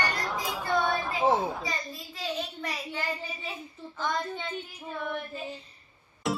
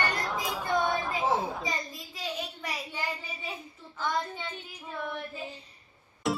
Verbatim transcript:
जल्दी से एक बैठा दे और जल्दी छोड़ दे।